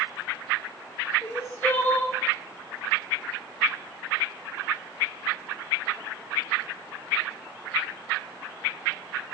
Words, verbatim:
(no speech)